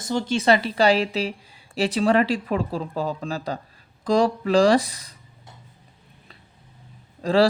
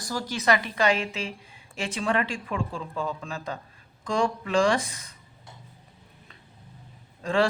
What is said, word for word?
स्वकीसाठी काय येते याची मराठीत फोड करून पाहू आपण आता. क प्लस र